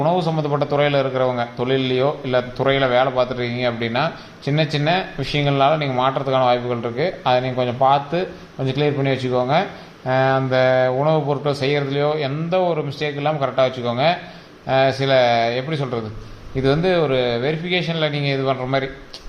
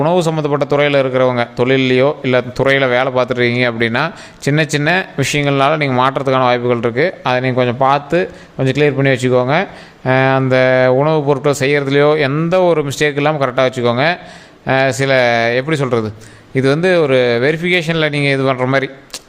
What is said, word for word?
உணவு சம்மந்தப்பட்ட துறையில் இருக்கிறவங்க, தொழிலையோ இல்லை துறையில் வேலை பார்த்துட்ருக்கீங்க அப்படின்னா சின்ன சின்ன விஷயங்கள்னால நீங்கள் மாற்றத்துக்கான வாய்ப்புகள் இருக்குது. அதை நீங்கள் கொஞ்சம் பார்த்து கொஞ்சம் கிளியர் பண்ணி வச்சுக்கோங்க. அந்த உணவுப் பொருட்கள் செய்கிறதுலையோ எந்த ஒரு மிஸ்டேக் இல்லாமல் கரெக்டாக வச்சுக்கோங்க. சில எப்படி சொல்கிறது, இது வந்து ஒரு வெரிஃபிகேஷனில் நீங்கள் இது பண்ணுற மாதிரி,